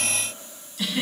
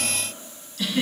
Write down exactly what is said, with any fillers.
(no speech)